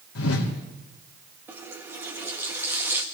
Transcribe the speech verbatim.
(no speech)